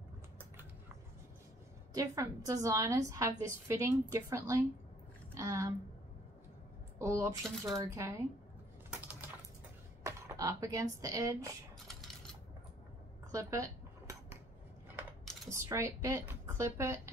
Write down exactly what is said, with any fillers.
Different designers have this fitting differently. Um, all options are okay. Up against the edge, clip it. The straight bit, clip it,